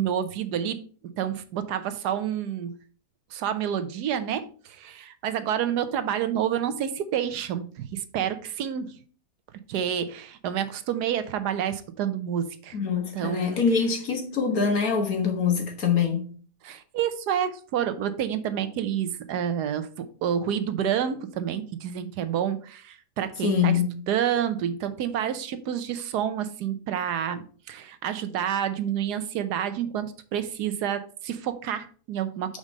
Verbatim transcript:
meu ouvido ali, então botava só um, só a melodia, né? Mas agora no meu trabalho novo eu não sei se deixam. Espero que sim, porque eu me acostumei a trabalhar escutando música. Música, então, né? Tem gente que estuda, né, ouvindo música também. Isso é, for, eu tenho também aqueles ah, fu- o ruído branco também, que dizem que é bom para quem está Sim. estudando. Então tem vários tipos de som assim para ajudar a diminuir a ansiedade enquanto tu precisa se focar em alguma